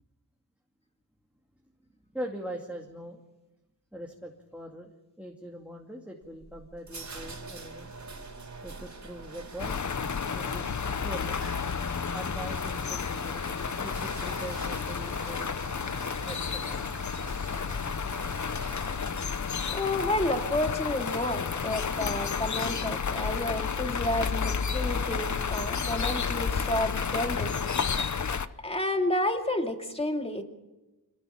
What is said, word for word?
Your device has no respect for age boundaries. It will compare you to enemies if it proves a point. This is surely unbiased information which is prepared mentally very expected. Uh, While approaching involved with uh, commented uh, your enthusiasm is primitive, uh, commentary short bending, and I felt extremely